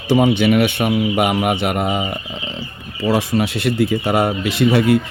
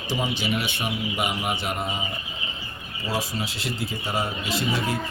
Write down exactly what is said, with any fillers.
বর্তমান জেনারেশন বা আমরা যারা পড়াশোনা শেষের দিকে তারা বেশিরভাগই